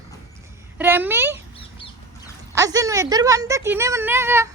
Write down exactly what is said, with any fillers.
ਰੈਮੀ ਅਸੀਂ ਨੂੰ ਇੱਧਰ ਬੰਨਦਾ ਕਿਨੇ ਬੰਨਿਆਗਾ